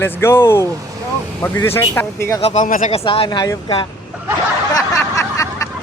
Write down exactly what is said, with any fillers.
Let's go! Mag-resort tayo. Hindi ka ka pang masakasaan, hayop ka.